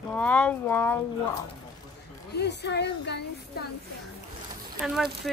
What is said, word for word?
Wow, wow, wow. He's Afghanistan. And my